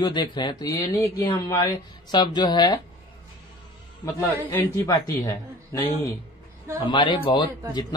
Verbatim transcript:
जो देख रहे हैं तो ये नहीं कि हमारे सब जो है मतलब एंटी पार्टी है, नहीं, हमारे बहुत जितना